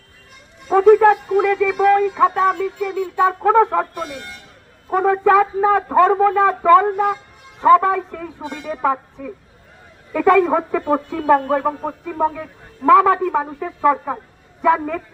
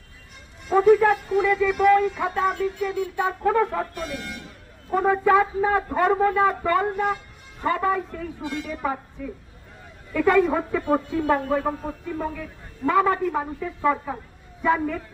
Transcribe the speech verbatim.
প্রতিটা স্কুলে যে বই খাতা মিড ডে মিল তার কোনো শর্ত নেই, কোনো জাত না, ধর্ম না, দল না, সবাই সেই সুবিধে পাচ্ছে। এটাই হচ্ছে পশ্চিমবঙ্গ এবং পশ্চিমবঙ্গের মা মাটি মানুষের সরকার, যার নেতৃত্বে